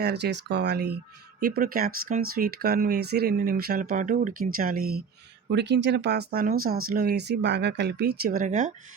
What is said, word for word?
తయారు చేసుకోవాలి. ఇప్పుడు క్యాప్సికమ్, స్వీట్ కార్న్ వేసి రెండు నిమిషాల పాటు ఉడికించాలి. ఉడికించిన పాస్తాను సాసులో వేసి బాగా కలిపి చివరగా